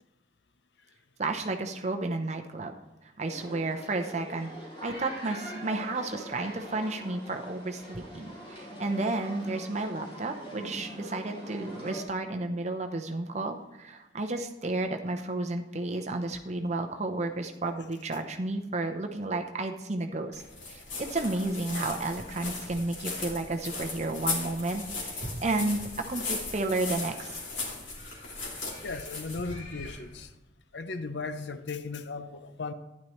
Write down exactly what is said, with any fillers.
Flash like a strobe in a nightclub. I swear, for a second, I thought my, s- my house was trying to punish me for oversleeping. And then there's my laptop, which decided to restart in the middle of a Zoom call. I just stared at my frozen face on the screen while coworkers probably judged me for looking like I'd seen a ghost. It's amazing how electronics can make you feel like a superhero one moment and a complete failure the next. Yes, and the notifications. I think devices have taken it up upon